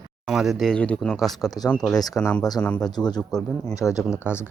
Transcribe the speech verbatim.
আমাদের দিয়ে যদি কোনো কাজ করতে চান তাহলে স্ক্রিনে নাম্বার আছে, নাম্বার যোগাযোগ করবেন, ইনশাআল্লাহ যে কোনো কাজ